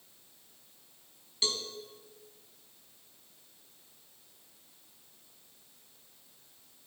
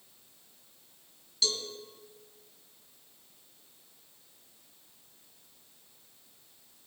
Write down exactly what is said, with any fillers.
(no speech)